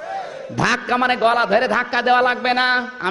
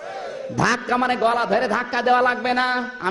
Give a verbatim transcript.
ধাক্কা মানে গলা ধরে ধাক্কা দেওয়া লাগবে না।